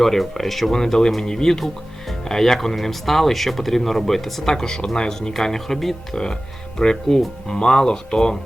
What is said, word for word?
щоб вони дали мені відгук, як вони ним стали, що потрібно робити. Це також одна із унікальних робіт, про яку мало хто